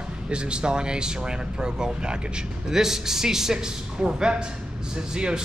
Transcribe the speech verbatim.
is installing a Ceramic Pro Gold package. This C six Corvette Z O